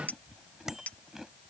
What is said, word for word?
(no speech)